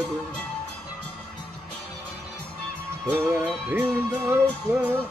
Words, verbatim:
But I've been the